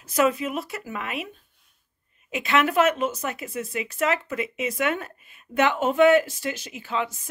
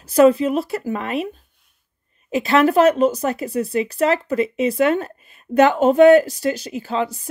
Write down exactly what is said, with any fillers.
So if you look at mine, it kind of like looks like it's a zigzag, but it isn't. That other stitch that you can't see